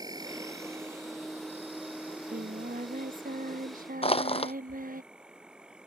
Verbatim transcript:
You are my sunshine, my